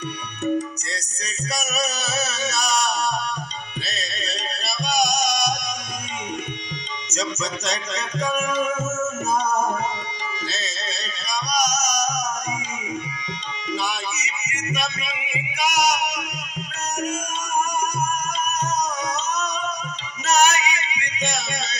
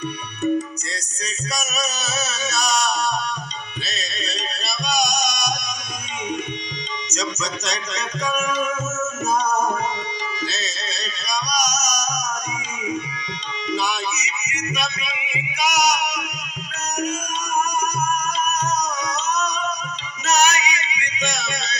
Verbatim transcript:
जैसे करना जब तक करना नाई प्रीतमी का नाई प्रीतमी